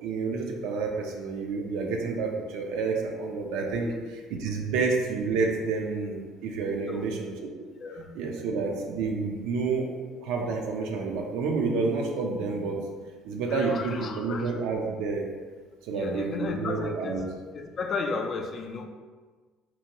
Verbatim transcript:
in relationship with another person, or you, you are getting back with your ex and all of that, I think it is best you let them know if you're in a No. relationship. Yeah, so that they would know, have that information on the back. Or maybe it does not stop them, but it's better you put the information out there so that Yeah, they it's better, could it's know better, out. it's, it's better you are aware so you know.